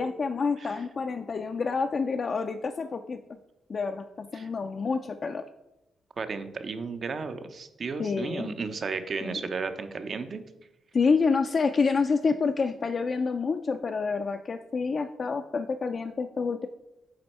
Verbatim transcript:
Es que hemos estado en cuarenta y un grados centígrados ahorita hace poquito. De verdad, está haciendo mucho calor. cuarenta y un grados, Dios Sí. mío, no sabía que Venezuela era tan caliente. Sí, yo no sé, es que yo no sé si es porque está lloviendo mucho, pero de verdad que sí, ha estado bastante caliente estos últimos.